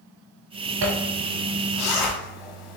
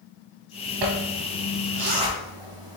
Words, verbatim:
(no speech)